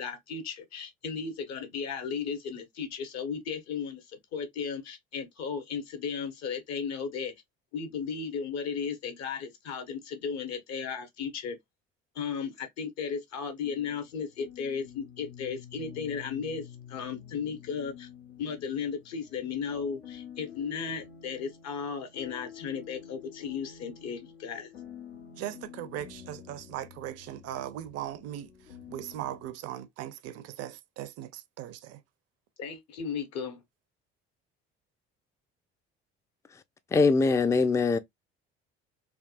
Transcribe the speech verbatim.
our future. And these are going to be our leaders in the future. So we definitely want to support them and pour into them so that they know that we believe in what it is that God has called them to do and that they are our future. Um, I think that is all the announcements. If there is if there is anything that I missed, um, Tamika, Mother Linda, please let me know. If not, that is all, and I turn it back over to you, Cynthia, you guys. Just a correction, a, a slight correction. Uh, we won't meet with small groups on Thanksgiving because that's that's next Thursday. Thank you, Mika. Amen. Amen.